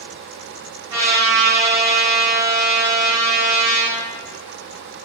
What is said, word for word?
(no speech)